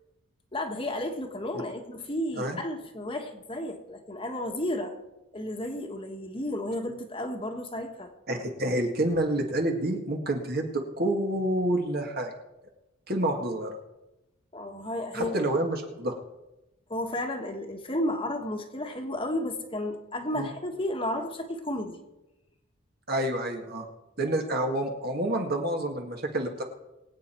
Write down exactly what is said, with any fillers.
لا ده هي قالت له كمان، قالت له في كمان. ألف واحد زيك لكن أنا وزيرة، اللي زيي قليلين. وهي غلطت قوي برضو ساعتها. الكلمة اللي اتقالت دي ممكن تهد كل حاجة، كلمة واحدة صغيرة حتى لو هي مش قصدها. هو فعلا الفيلم عرض مشكلة حلوة قوي، بس كان أجمل حاجة فيه إنه عرضه بشكل كوميدي. أيوه أيوه أه، لأن عموما ده معظم المشاكل اللي بتبقى